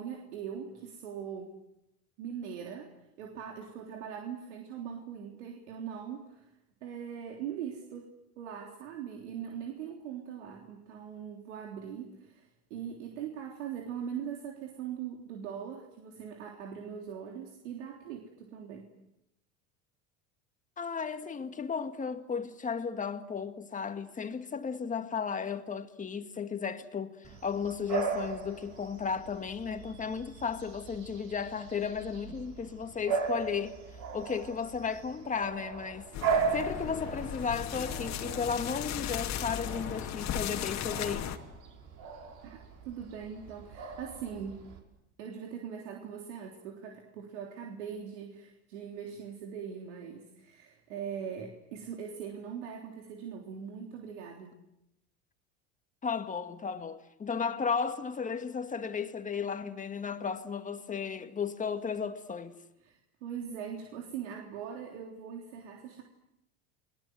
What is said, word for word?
Eu, que sou mineira, eu, eu, eu trabalhava em frente ao Banco Inter, eu não é, invisto lá, sabe? E não, nem tenho conta lá, então vou abrir e, e tentar fazer pelo menos essa questão do, do dólar, que você abriu meus olhos, e da cripto também. Ai, assim, que bom que eu pude te ajudar um pouco, sabe? Sempre que você precisar falar, eu tô aqui. Se você quiser, tipo, algumas sugestões do que comprar também, né? Porque é muito fácil você dividir a carteira, mas é muito difícil você escolher o que que você vai comprar, né? Mas sempre que você precisar, eu tô aqui. E pelo amor de Deus, para de investir em C D B e C D I. Tudo bem, então. Assim, eu devia ter conversado com você antes, porque eu, porque eu acabei de, de investir em C D I, mas é, isso, esse erro não vai acontecer de novo. Muito obrigada. Tá bom, tá bom. Então na próxima você deixa seu C D B e C D I lá rendendo e na próxima você busca outras opções. Pois é, tipo assim, agora eu vou encerrar essa chamada.